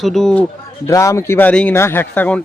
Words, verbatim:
শুধু ড্রাম কিংবা রিং না, হেক্সাগন